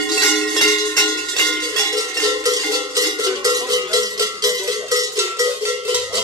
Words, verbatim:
(no speech)